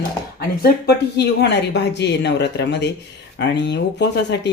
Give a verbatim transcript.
आणि झटपट ही होणारी भाजी आहे नवरात्रामध्ये आणि उपवासासाठी